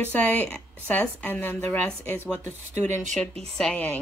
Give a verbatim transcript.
say says, and then the rest is what the student should be saying.